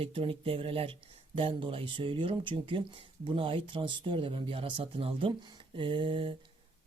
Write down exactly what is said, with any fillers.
elektronik devrelerden dolayı söylüyorum. Çünkü buna ait transistör de ben bir ara satın aldım. Ee,